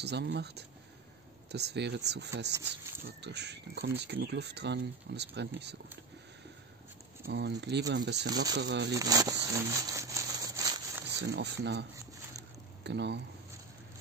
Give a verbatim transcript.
zusammen macht. Das wäre zu fest. Dann kommt nicht genug Luft dran und es brennt nicht so gut. Und lieber ein bisschen lockerer, lieber ein bisschen, bisschen offener. Genau.